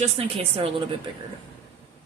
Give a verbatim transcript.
just in case they're a little bit bigger.